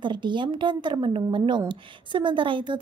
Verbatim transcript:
terdiam dan termenung-menung. Sementara itu